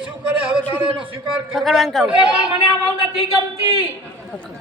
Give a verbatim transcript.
શું કરે હવે તારે એનો સ્વીકાર કરવાનો. મને આ વાવ નથી ગમતી.